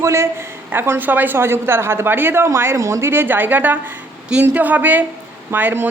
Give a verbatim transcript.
বলে এখন সবাই সহযোগিতার হাত বাড়িয়ে দাও। মায়ের মন্দিরের জায়গাটা কিনতে হবে, মায়ের